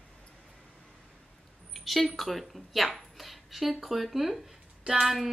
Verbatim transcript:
Schildkröten, ja. Schildkröten. Dann